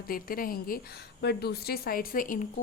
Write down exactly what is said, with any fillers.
देते रहेंगे, बट दूसरी साइड से इनको